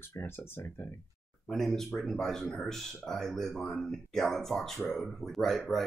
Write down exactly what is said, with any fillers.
experience that same thing. My name is Britton Beisenherz. I live on Gallant Fox Road, right, right